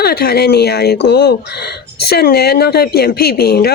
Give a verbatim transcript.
ထားတဲ့နေရာတွေကိုဆက်နဲ့နောက်ထပ်ပြန်ဖိပြီး